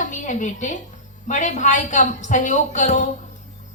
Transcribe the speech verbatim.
है बेटे, बड़े भाई का सहयोग करो,